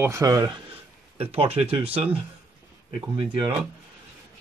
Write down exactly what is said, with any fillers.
för ett par tre tusen. Det kommer vi inte göra.